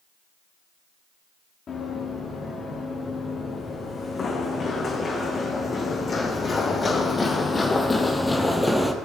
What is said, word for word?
(no speech)